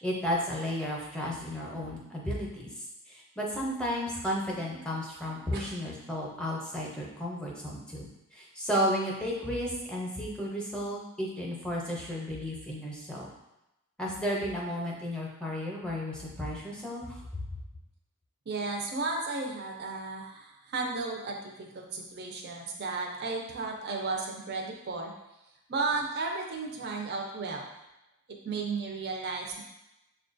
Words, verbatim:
It adds a layer of trust in your own abilities. But sometimes confidence comes from pushing yourself outside your comfort zone too. So when you take risks and see good results, it reinforces your belief in yourself. Has there been a moment in your career where you surprised yourself? Yes, once I had uh, handled a difficult situations that I thought I wasn't ready for, but everything turned out well. It made me realize